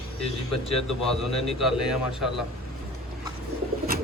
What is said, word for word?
ये जी बच्चे दरवाजों ने निकाले हैं माशाल्लाह।